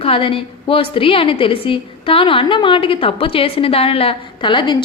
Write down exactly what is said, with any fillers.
కాదని ఓ స్త్రీ అని తెలిసి తాను అన్న మాటకి తప్పు చేసిన దానిలా తలదించు